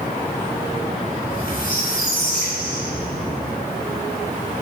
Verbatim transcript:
(no speech)